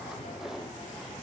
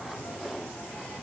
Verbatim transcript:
(no speech)